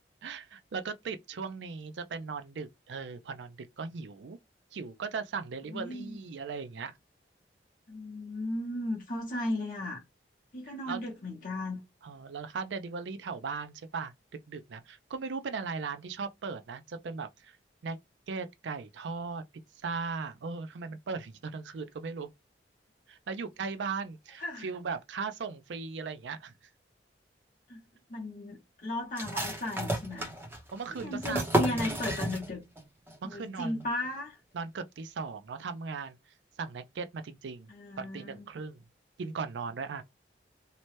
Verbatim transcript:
แล้วก็ติดช่วงนี้จะเป็นนอนดึกเออพอนอนดึกก็หิวหิวก็จะสั่งเดลิอืเวอรี่มอะไรอย่างเงี้ยอืมเข้าใจเลยอ่ะพี่ก็นอแล้วนดึกเหมือนกันเออแล้วถ้าเดลิเวอรี่แถวบ้านใช่ป่ะดึกๆนะก็ไม่รู้เป็นอะไรร้านที่ชอบเปิดนะจะเป็นแบบนักเก็ตไก่ทอดพิซซ่าเออทำไมมันเปิดอย่างนี้ตอนกลางคืนก็ไม่รู้แล้วอยู่ใกล้บ้านฟิลแบบค่าส่งฟรีอะไรอย่างเงี้ยมันล่อตาล่อใจใช่ไหมเพราะเมื่อคืนก็สั่ง มีอะไรเปิดตอนดึกเมื่อคืนนอนๆจริงป้านอนเกือบตีสองแล้วทำงานสั่งนักเก็ตมาจริงเอๆตอนตีหนึ่งอครึ่งกินก่อนนอนด้วยอ่ะ